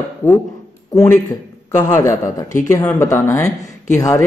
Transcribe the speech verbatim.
को कुणिक कहा जाता था। ठीक है, हमें बताना है कि हर